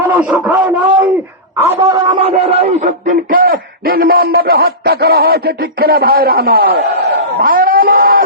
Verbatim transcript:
শুকায় নাই, আবার আমাদের রইসুদ্দিনকে নির্মমভাবে হত্যা করা হয়েছে, ঠিক কিনা ভাইরা আমার? ভাইরা আমার